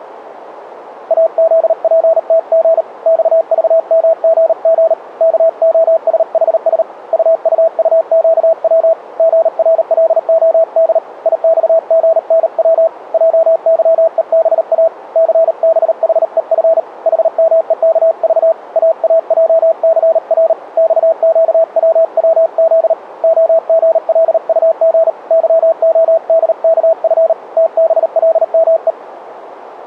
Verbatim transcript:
(no speech)